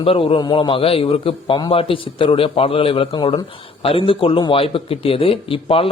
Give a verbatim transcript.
நண்பர் ஒருவர் மூலமாக இவருக்கு பம்பாட்டி சித்தருடைய பாடல்களை விளக்கங்களுடன் அறிந்து கொள்ளும் வாய்ப்பு கிட்டியது. இப்பாடல்